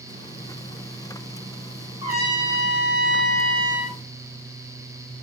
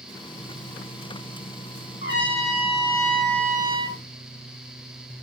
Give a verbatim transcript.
(no speech)